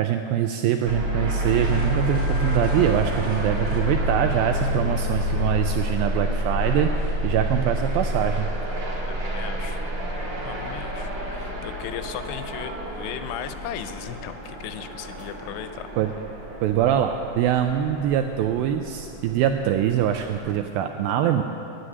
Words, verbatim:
Pra gente conhecer, pra gente conhecer, a gente nunca teve oportunidade de ir. Eu acho que a gente deve aproveitar já essas promoções que vão aí surgir na Black Friday e já comprar essa passagem. Eu queria só que a gente vê mais países, então, o que, que a gente conseguia aproveitar. Pois, pois bora lá. Dia um, dia dois e dia três, eu acho que a gente podia ficar na Alemanha.